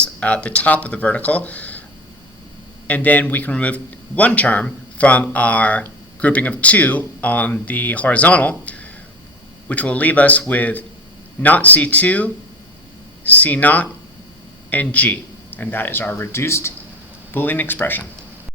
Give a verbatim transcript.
uh, the top of the vertical. And then we can remove one term from our grouping of two on the horizontal, which will leave us with not C two, C naught, and G. And that is our reduced Boolean expression.